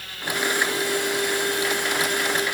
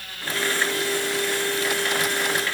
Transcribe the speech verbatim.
(no speech)